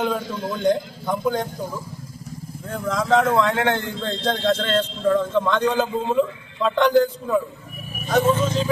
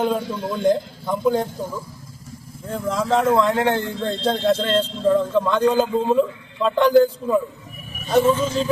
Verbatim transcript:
పెడుతుండు ఊళ్ళే కంపులు వేస్తుండు. మేము రాన్నాడు ఆయననే ఇద్దరు కచరా చేసుకుంటాడు. ఇంకా మాది వల్ల భూములు పట్టాలు చేసుకున్నాడు. అది